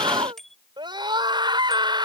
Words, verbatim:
(no speech)